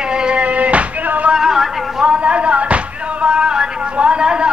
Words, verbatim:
كل معادك ولا لا